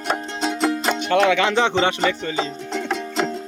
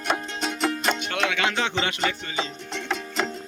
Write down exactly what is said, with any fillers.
শালারা গাঞ্জা ঘুরা আসলে অ্যাকচুয়ালি